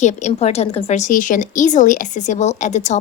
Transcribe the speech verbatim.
keep important conversation easily accessible at the top